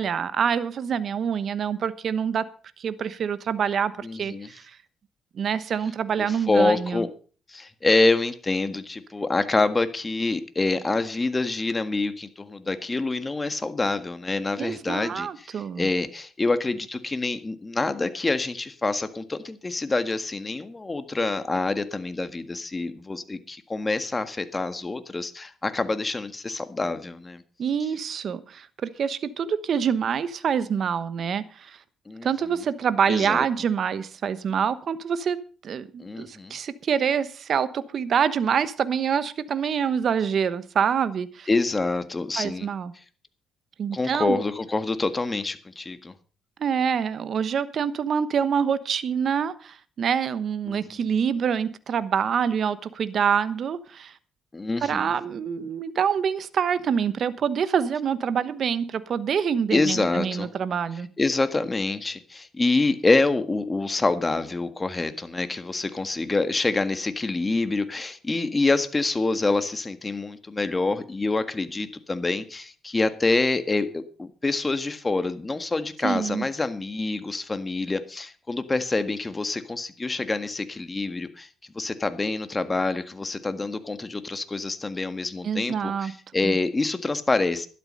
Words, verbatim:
"Ah, eu vou fazer a minha unha? Não, porque não dá porque eu prefiro trabalhar, porque, Uhum. né, se eu não O trabalhar não ganho". foco é, eu entendo, tipo, acaba que, eh, a vida gira meio que em torno daquilo e não é saudável, né. Na verdade, Exato. eh, eu acredito que nem nada que a gente faça com tanta intensidade assim, nenhuma outra área também da vida, se você que começa a afetar as outras, acaba deixando de ser saudável, né. Isso, porque acho que tudo que é demais faz mal, né. Tanto você Uhum. trabalhar Exato. demais faz mal, quanto você t que Uhum. se querer se autocuidar demais também, eu acho que também é um exagero, sabe. Exato, Faz sim. mal. Então Concordo, concordo totalmente contigo. É, hoje eu tento manter uma rotina, né, um Uhum. equilíbrio entre trabalho e autocuidado, pra Uhum. me dar um bem-estar também, pra eu poder fazer o meu trabalho bem, pra eu poder render bem também no Exato, trabalho. exatamente. E é o o o saudável, o correto, né, que você consiga chegar nesse equilíbrio, e e as pessoas elas se sentem muito melhor, e eu acredito também que até, eh, o pessoas de fora, não só de casa, Sim. mas amigos, família, quando percebem que você conseguiu chegar nesse equilíbrio, que você tá bem no trabalho, que você tá dando conta de outras coisas também ao mesmo tempo, Exato. eh, isso transparece.